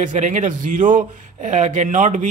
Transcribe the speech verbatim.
करेंगे तो zero can not be